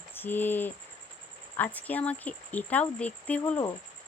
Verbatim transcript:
যে আজকে আমাকে এটাও দেখতে হলো